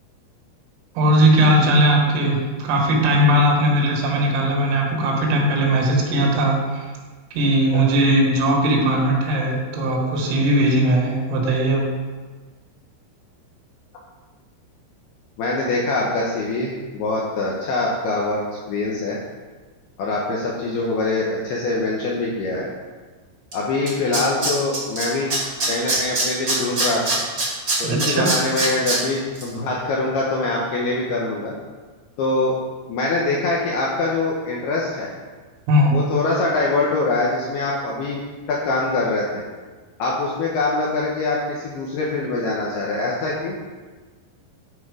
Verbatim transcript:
और जी क्या हाल चाल है आपके? काफ़ी टाइम बाद आपने मेरे लिए समय निकाला। मैंने आपको काफ़ी टाइम पहले मैसेज किया था कि मुझे जॉब की रिक्वायरमेंट है, तो आपको सीवी भेजी मैंने। बताइए अब। मैंने देखा आपका सीवी। बहुत अच्छा आपका वर्क एक्सपीरियंस है और आपने सब चीज़ों को बड़े अच्छे से मेंशन भी किया है। अभी फिलहाल तो मैं भी कहीं ना कहीं अपने लिए ढूंढ रहा था, तो इसी अच्छा। बहाने में जब भी बात करूंगा तो मैं आपके लिए भी कर लूंगा। तो मैंने देखा कि आपका जो इंटरेस्ट है वो हम्म। थोड़ा सा डाइवर्ट हो रहा है, जिसमें आप अभी तक काम कर रहे थे आप उसमें काम ना करके आप किसी दूसरे फील्ड में जाना चाह रहे हैं, ऐसा क्यों?